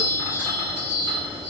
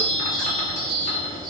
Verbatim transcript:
(no speech)